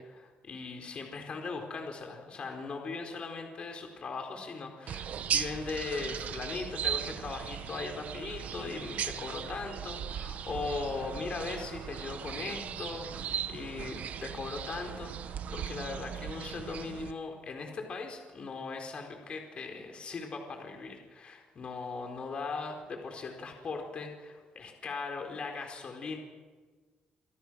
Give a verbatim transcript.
y siempre están rebuscándosela. O sea, no viven solamente de su trabajo, sino viven de fulanito, tengo este trabajito ahí rapidito y te cobro tanto, o mira a ver si te ayudo con esto y te cobro tanto, porque la verdad que un sueldo mínimo en este país no es algo que te sirva para vivir. No, no da, de por sí el transporte es caro, la gasolina